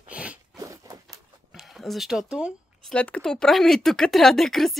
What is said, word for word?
Защото след като оправим и тук, трябва да е красиво.